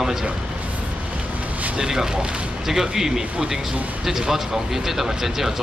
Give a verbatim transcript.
他们讲，这你讲看，这叫玉米布丁酥，这一包一公斤，这等下真正做。